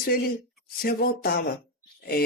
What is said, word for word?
ele se revoltava. É,